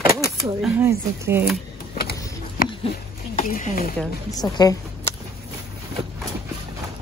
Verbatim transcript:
Oh, sorry. Oh, it's okay. Thank you. There you go. It's okay.